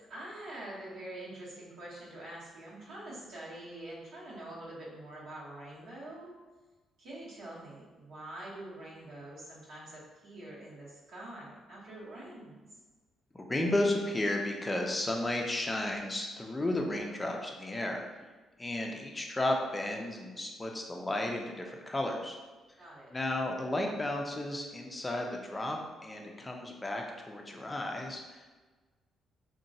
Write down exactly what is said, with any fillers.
I have a very interesting question to ask you. I'm trying to study and trying to know a little bit more about rainbow. Can you tell me why do rainbows sometimes appear in the sky after it rains? Rainbows appear because sunlight shines through the raindrops in the air, and each drop bends and splits the light into different colors. Got it. Now, the light bounces inside the drop and it comes back towards your eyes.